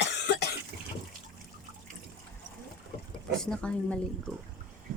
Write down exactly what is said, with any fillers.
Tapos na kaming maligo.